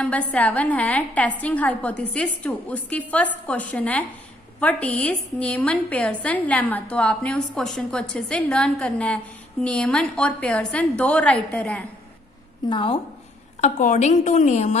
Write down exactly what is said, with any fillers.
Number seven है testing hypothesis to. उसकी first question है व्हाट इज नीमन पेयरसन लेमा। तो आपने उस क्वेश्चन को अच्छे से लर्न करना है। नीमन और पेयरसन दो राइटर हैं। नाउ अकॉर्डिंग टू नीमन